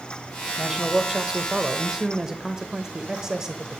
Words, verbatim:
National workshops will follow, and soon, as a consequence, the excess of the